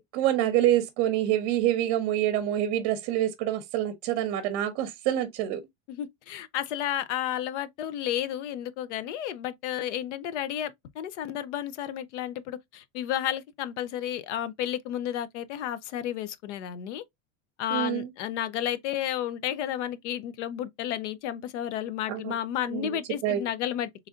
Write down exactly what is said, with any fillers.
ఎక్కువ నగలేసుకొని హెవీ హెవీగా మొయ్యడము, హెవీ డ్రెస్సులు వేసుకోవడం అస్సలు నచ్చదనమాట. నాకు అస్సలు నచ్చదు. అసలా ఆ అలవాటు లేదు ఎందుకో గాని. బట్ ఏంటంటే రెడీ అప్ కానీ సందర్భానుసారం ఎట్లా అంటే ఇప్పుడు వివాహాలకి కంపల్సరీ ఆహ్, పెళ్ళికి ముందు దాకా అయితే హాఫ్ సారీ వేసుకునేదాన్ని. ఆహ్, హ్మ్. నగలైతే ఉంటాయి కదా! మనకి ఇంట్లో బుట్టలని, చెంపసవరాలు, మాటిలు అవును. మా అమ్మ అన్నీ హ్మ్. పెట్టేసేది చిన్నవి. నగల మట్టికి.